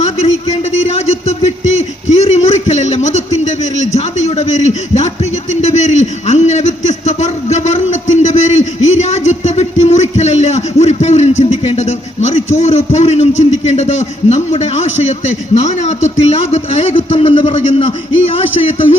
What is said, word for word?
ആഗ്രഹിക്കേണ്ടത് ഈ രാജ്യത്ത് വെട്ടി കീറി മുറിക്കലല്ല. മതത്തിന്റെ പേരിൽ, ജാതിയുടെ പേരിൽ, രാഷ്ട്രീയത്തിന്റെ പേരിൽ, അങ്ങനെ വ്യത്യസ്ത വർഗ വർണ്ണത്തിന്റെ പേരിൽ ഈ രാജ്യത്തെ വെട്ടി മുറിക്കലല്ല ഒരു പൗരൻ ചിന്തിക്കേണ്ടത്. മറിച്ച് ഓരോ പൗരനും ചിന്തിക്കേണ്ടത് നമ്മുടെ ആശയത്തെ, നാനാത്വത്തിൽ ഏകത്വം എന്ന് പറയുന്ന ഈ ആശയത്തെ